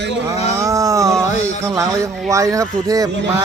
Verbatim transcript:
อ้าวข้างหลังเรายังไวนะครับสุเทพมา